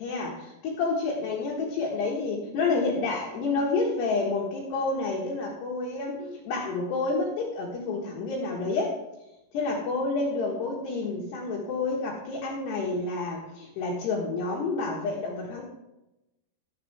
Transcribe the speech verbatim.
Thế à? Cái câu chuyện này nhá, cái chuyện đấy thì nó là hiện đại, nhưng nó viết về một cái cô này, tức là cô ấy bạn của cô ấy mất tích ở cái vùng thảo nguyên nào đấy ấy. Thế là cô ấy lên đường cô tìm, xong rồi cô ấy gặp cái anh này là là trưởng nhóm bảo vệ động vật hoang